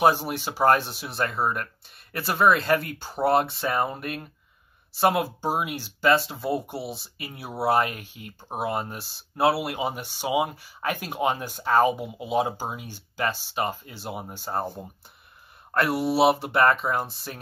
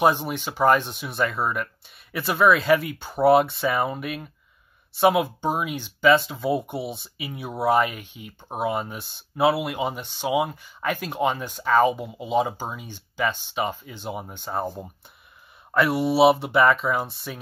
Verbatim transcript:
pleasantly surprised as soon as I heard it. It's a very heavy prog sounding. Some of Bernie's best vocals in Uriah Heep are on this, not only on this song, I think on this album, a lot of Bernie's best stuff is on this album. I love the background singing.